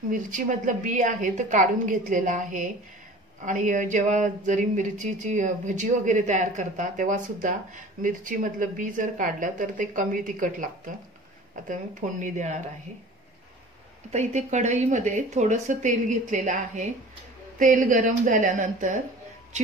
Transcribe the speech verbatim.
मिरची मधलं बी आहे ते काढून घेतलेलं आहे आणि जेव्हा जरी मिरचीची भजी वगैरे तयार करता तेव्हा सुद्धा मिरची मधलं बी जर काढलं तर ते कमी तिखट लागतं। आता मी फोडणी देणार आहे। आता इथे कढईमध्ये थोडंसं तेल घेतलेलं आहे। तेल गरम झाल्यानंतर